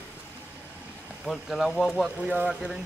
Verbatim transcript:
Porque la guagua tuya la quieren